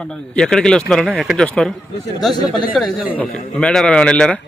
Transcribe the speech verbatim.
ఎక్కడికి వెళ్ళి వస్తున్నారన్నా? ఎక్కడి నుంచి వస్తున్నారు? ఓకే, మేడారం ఏమైనా వెళ్ళారా?